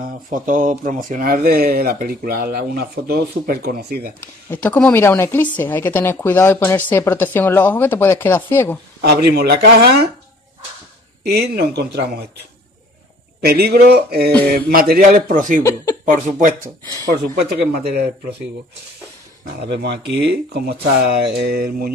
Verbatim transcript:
foto promocional de la película, una foto súper conocida. Esto es como mirar un eclipse, hay que tener cuidado y ponerse protección en los ojos que te puedes quedar ciego. Abrimos la caja y nos encontramos esto. Peligro, eh, material explosivo, por supuesto, por supuesto que es material explosivo. Nada, vemos aquí cómo está el muñeco.